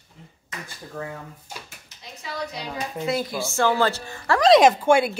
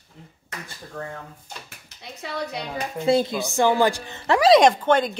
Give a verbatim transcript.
Instagram. Thanks, Alexandra. Thank you so much. I'm going to have quite a